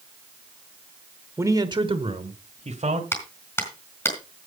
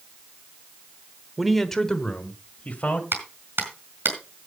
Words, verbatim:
When he entered the room, he found